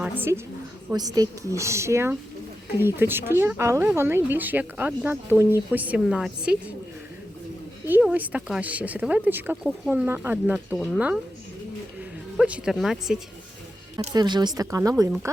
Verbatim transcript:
Ось такі ще квіточки, але вони більш як однотонні, по сімнадцять. І ось така ще серветочка кухонна, однотонна, по чотирнадцять. А це вже ось така новинка.